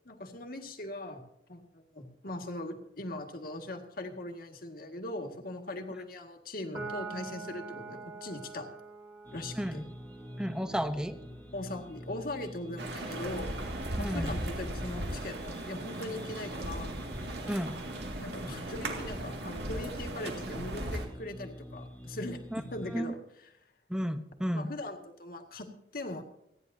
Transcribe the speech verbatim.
なんかそのメッシが、あのまあその、う今はちょっと私はカリフォルニアに住んでんだけど、そこのカリフォルニアのチームと対戦するってことでこっちに来たらしくて、うん。うん、大騒ぎ大騒ぎ、大騒ぎってことでもないけど、彼らの例えばそのチケット、いや本当に行けないから、うん。普通になんか、まあ、トリニティカレッジで売ってくれたりとかするんだけど、うん。うまあ、普ん。段だとまあ買っても